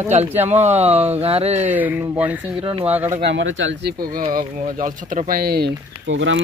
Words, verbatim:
चलती आम गाँव में बणिसिंह नुआगढ़ ग्राम चलती जलछत्र प्रोग्राम